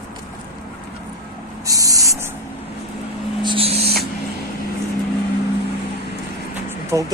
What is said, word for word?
Tavuklar